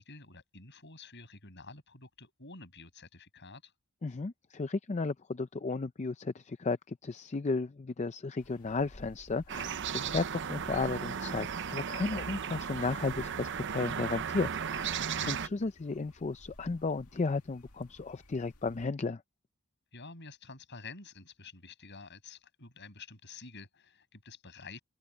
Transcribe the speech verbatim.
Riegel oder Infos für regionale Produkte ohne Biozertifikat? Mhm. Für regionale Produkte ohne Biozertifikat gibt es Siegel wie das Regionalfenster, das Herkunft und Verarbeitung zeigt, aber keine umfassende Nachhaltigkeitskriterien garantiert. Und zusätzliche Infos zu Anbau und Tierhaltung bekommst du oft direkt beim Händler. Ja, mir ist Transparenz inzwischen wichtiger als irgendein bestimmtes Siegel. Gibt es Bereiche,